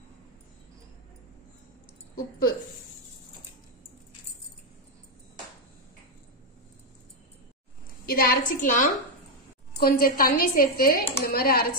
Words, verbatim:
உப்பு, இத அரைச்சிக்கலாம். கொஞ்சம் தண்ணி சேர்த்து இந்த மாதிரி அரைச்சு